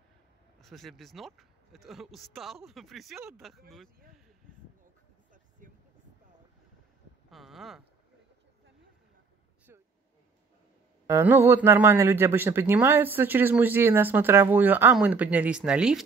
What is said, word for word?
В смысле, без ног? Это устал, присел отдохнуть. Я уже без ног совсем устала. А-а. Ну вот, нормально люди обычно поднимаются через музей на смотровую, а мы поднялись на лифте.